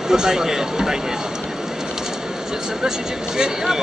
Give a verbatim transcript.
Tutaj nie, tutaj nie. Serdecznie dziękuję.